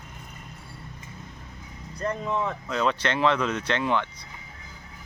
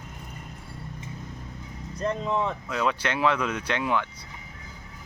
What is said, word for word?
চ্যাং মাছ। ওই আবার চ্যাং মাছ ধরেছে, চ্যাং মাছ।